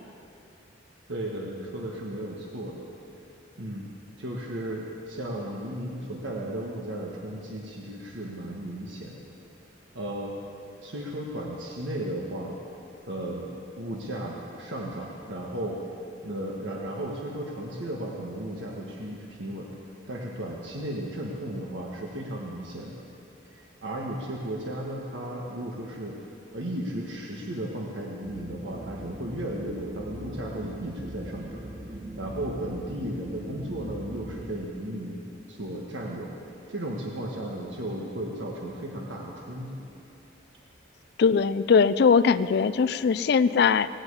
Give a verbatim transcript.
对的，你说的是没有错的。嗯，就是像因所带来的物价的冲击，其实是蛮明显的。呃，虽说短期内的话，呃，物价上涨，然后呃，然然后虽说长期的话，可能物价会趋于平稳，但是短期内的阵痛的话是非常明显的。而有些国家呢，它如果说是呃一直持续的放开移民的话，它就会越来越多，它的物价会一直在上涨，然后本地人的工作呢又是被移民所占有，这种情况下呢就会造成非常大的冲突。对对，就我感觉就是现在